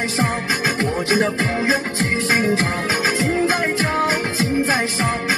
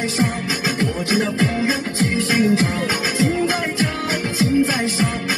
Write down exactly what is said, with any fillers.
我真的不愿去寻找，情在叫，情在烧。